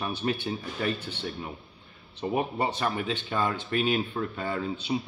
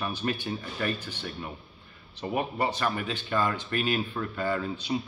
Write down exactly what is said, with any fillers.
transmitting a data signal. So what, what's happened with this car, it's been in for repair, and some